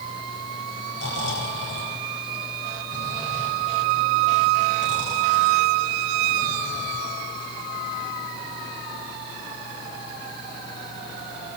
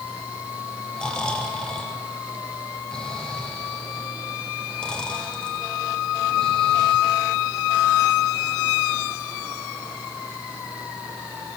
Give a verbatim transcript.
(no speech)